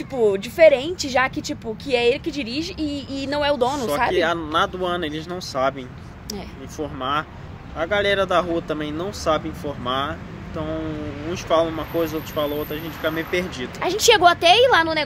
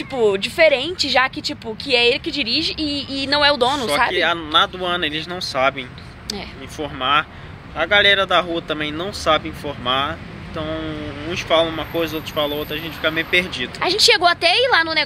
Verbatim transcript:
tipo, diferente, já que, tipo, que é ele que dirige e, e não é o dono, Só sabe? Só que a, na aduana eles não sabem é. informar. A galera da rua também não sabe informar. Então, uns falam uma coisa, outros falam outra, a gente fica meio perdido. A gente chegou até a ir lá no negócio